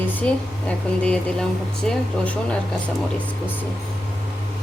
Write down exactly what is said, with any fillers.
দিয়েছি। এখন দিয়ে দিলাম হচ্ছে রসুন আর কাঁচামরিচ কুচি।